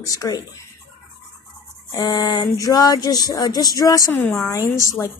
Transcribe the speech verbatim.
Looks great. And draw just uh, just draw some lines like